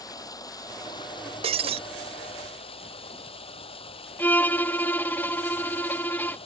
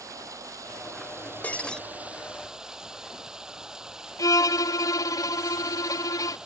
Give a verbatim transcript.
(no speech)